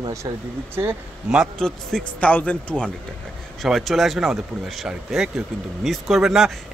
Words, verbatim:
শাড়িটি দিচ্ছে মাত্র সিক্স থাউজেন্ড টু হান্ড্রেড টাকায়। সবাই চলে আসবেন আমাদের পূর্ণিমার শাড়িতে, কেউ কিন্তু মিস করবেন না।